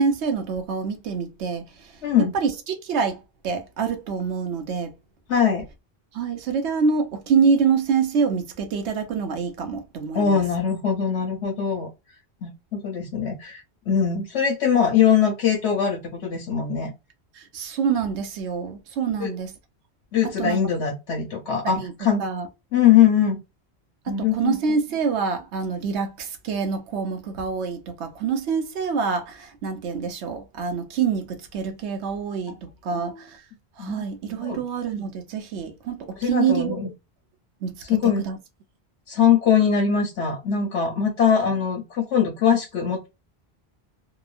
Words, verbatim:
先生の動画を見てみて、うやっん。ぱり好き嫌いってあると思うので、はい。はい、それであの、お気に入りの先生を見つけていただくのがいいかもって思いおー、なます。るほど、なるほど。なるほどですね。うん。それってまあ、いろんな系統があるってことですもんね。そうなんですよ。そうなんル、です。ルーツがインあとなんか、ドだったりとか。あ、たりとかん、か、うんうんうん。あと、なるほど。この先生は、あの、リラックス系の項目が多いとか、この先生は、なんて言うんでしょう、あの、筋肉つける系が多いとか、はい、いろいろあるので、ぜひ、本当おあり気がとう。に入りを見つけてすごいください。参考になりました。なんか、また、あの、こ今度詳しくも